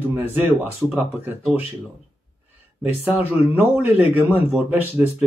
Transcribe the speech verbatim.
Dumnezeu asupra păcătoșilor. Mesajul noului legământ vorbește despre